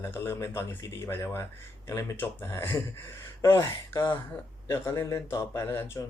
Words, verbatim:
แล้วก็เริ่มเล่นตอน ซี ดี ไปแต่ว่ายังเล่นไม่จบนะฮะเอ้ยก็เดี๋ยวก็เล่นเล่นต่อไปแล้วกันช่วง